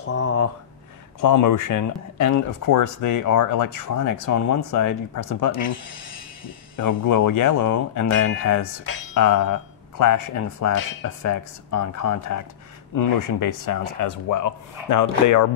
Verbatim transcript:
claw, claw motion. And of course they are electronic. So on one side you press a button, it'll glow yellow and then has uh, clash and flash effects on contact, motion-based sounds as well. Now they are